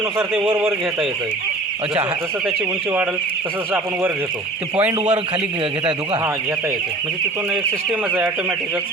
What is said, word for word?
नुसार ते वर वर घेता येतं. अच्छा, जसं त्याची उंची वाढेल तसं तसं आपण वर घेतो. ते पॉईंट वर खाली घेता येतो का? हां, घेता येते. म्हणजे तिथून एक सिस्टीमच आहे ऑटोमॅटिकच.